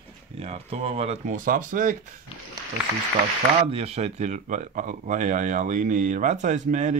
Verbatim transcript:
Jā, ar to varat mūs apsveikt. Tas izstāsta šādi, ja šeit ir lejējā līnija ir vecais mērījums.